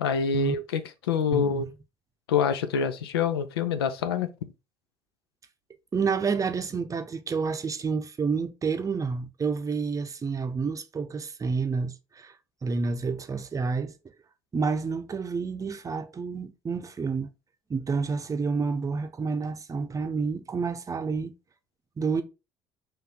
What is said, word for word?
Aí, o que que tu tu acha? Tu já assistiu algum filme da saga? Na verdade, assim, Patrick, que eu assisti um filme inteiro, não. Eu vi, assim, algumas poucas cenas ali nas redes sociais, mas nunca vi, de fato, um filme. Então já seria uma boa recomendação para mim começar ali do